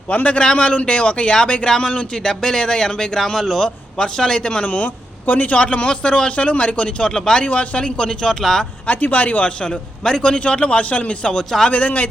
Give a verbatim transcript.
వంద గ్రామాలు ఉంటే ఒక యాభై గ్రామాల నుంచి డెబ్బై లేదా ఎనభై గ్రామాల్లో వర్షాలు అయితే మనము కొన్ని చోట్ల మోస్తరు వర్షాలు, మరి కొన్ని చోట్ల భారీ వర్షాలు, ఇంకొన్ని చోట్ల అతి భారీ వర్షాలు, మరి కొన్ని చోట్ల వర్షాలు మిస్ అవ్వచ్చు. ఆ విధంగా